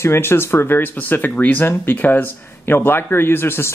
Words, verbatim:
two inches for a very specific reason, because, you know, BlackBerry users historically